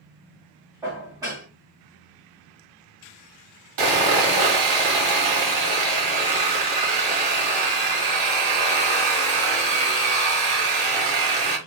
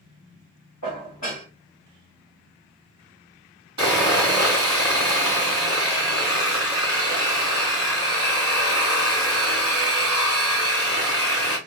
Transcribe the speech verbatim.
(no speech)